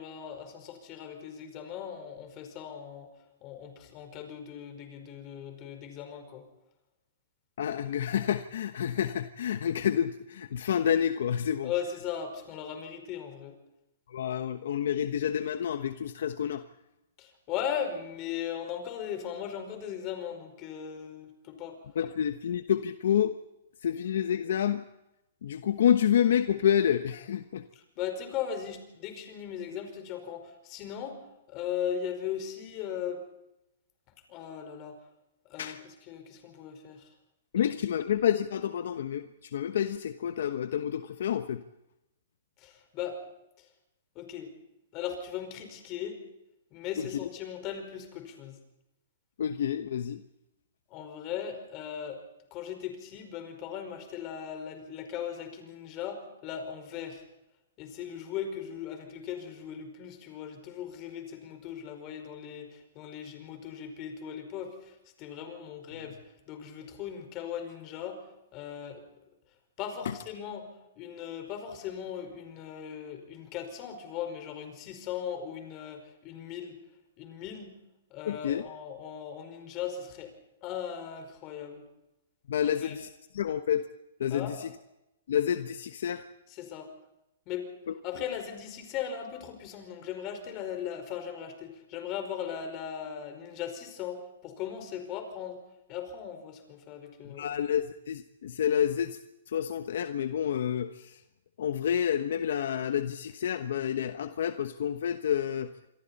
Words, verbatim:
à s'en sortir avec les examens, on, on fait ça en, en, en, en cadeau de, de, de, de- d'examen, quoi. Ah, un, un cadeau de, de fin d'année, quoi, c'est bon. Ouais, c'est ça, parce qu'on l'aura mérité en vrai. Ouais, on, on le mérite déjà dès maintenant avec tout le stress qu'on a. Ouais, mais on a encore des. Enfin, moi j'ai encore des examens, donc euh, je peux En pas. fait, c'est finito pipo, c'est fini les examens. Du coup, quand tu veux, mec, on peut y aller. Bah, tu sais quoi, vas-y, je- dès que je finis mes examens, je te tiens au courant. Sinon, euh, il y avait aussi. euh, Oh là là, euh, qu'est-ce que, qu'est-ce qu'on pourrait faire? Mec, tu m'as même pas dit, pardon, pardon, mais mais tu m'as même pas dit c'est quoi ta, ta moto préférée en fait. Bah, ok. Alors tu vas me critiquer, mais c'est Ok, sentimental plus qu'autre chose. ok, vas-y. En vrai, euh, quand j'étais petit, bah, mes parents ils m'achetaient la, la, la Kawasaki Ninja là, en vert. Et c'est le jouet que je, avec lequel je jouais le plus, tu vois. J'ai toujours rêvé de cette moto, je la voyais dans les, dans les G- motos G P et tout à l'époque. C'était vraiment mon rêve. Donc je veux trop une Kawa Ninja. euh, Pas forcément une, euh, pas forcément une, euh, une quatre cents, tu vois, mais genre une six cents ou une, euh, une mille. Une mille Ok. euh, en, en- en ninja, ce serait incroyable. Bah En la vert. Z dix X R en fait. La Z dix X, Hein? la Z dix X R. C'est ça. Mais après, la Z dix X R, elle est un peu trop puissante, donc j'aimerais acheter la, la- Enfin, j'aimerais acheter. J'aimerais avoir la, la Ninja six cents pour commencer, pour apprendre. Et après, on voit ce qu'on fait avec le Bah, reste. la Z dix c'est la Z soixante R, mais bon, euh, en vrai, même la, la dix X R, bah, il est incroyable parce qu'en fait, euh,